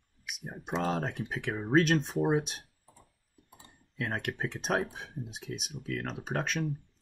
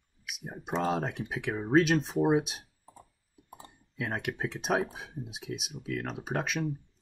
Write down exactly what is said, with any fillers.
C I prod, I can pick a region for it, and I can pick a type. In this case, it'll be another production.